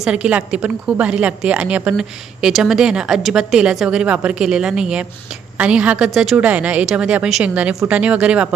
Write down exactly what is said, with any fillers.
सारखी लागते पण खूप भारी लागते आणि आपण याच्यामध्ये आहे ना अजिबात तेलाचा वगैरे वापर केलेला नाही आहे. आणि हा कच्चा चिवडा आहे ना याच्यामध्ये आपण शेंगदाणे फुटाणे वगैरे वापर